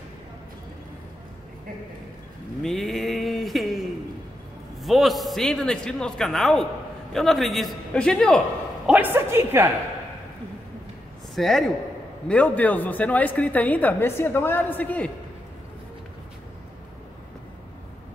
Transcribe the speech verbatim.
Me... Você ainda não é inscrito no nosso canal? Eu não acredito. Eugênio, olha isso aqui, cara. Sério? Meu Deus, você não é inscrito ainda? Messias, dá uma olhada nisso aqui.